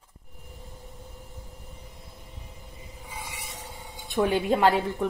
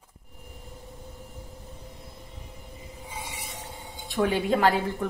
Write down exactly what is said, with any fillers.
छोले भी हमारे बिल्कुल